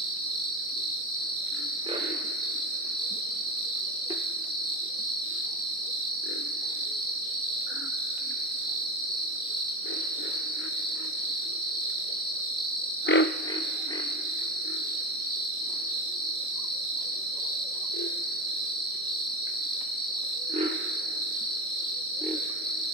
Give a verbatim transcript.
(no speech)